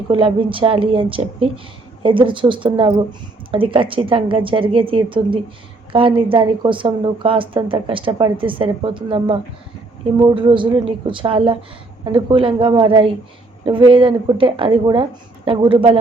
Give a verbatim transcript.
నీకు లభించాలి అని చెప్పి ఎదురు చూస్తున్నావు. అది ఖచ్చితంగా జరిగే తీరుతుంది. కానీ దానికోసం నువ్వు కాస్తంత కష్టపడితే సరిపోతుందమ్మా. ఈ మూడు రోజులు నీకు చాలా అనుకూలంగా మారాయి. నువ్వేదనుకుంటే అది కూడా నా గురుబలం